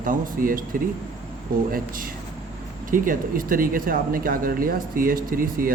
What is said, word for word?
हूँ C H three O H. ठीक है, तो इस तरीके से आपने क्या कर लिया, सी एच थ्री सी